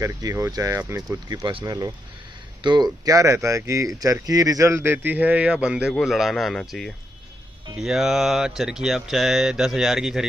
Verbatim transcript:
घर की हो चाहे अपनी खुद की पर्सनल हो, तो क्या रहता है कि चरखी रिजल्ट देती है या बंदे को लड़ाना आना चाहिए? भैया चरखी आप चाहे दस हजार की खरीद